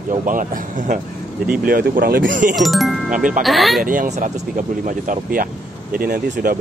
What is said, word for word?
jauh banget. Jadi beliau itu kurang lebih ngambil paket upgrade yang seratus tiga puluh lima juta rupiah. Jadi nanti sudah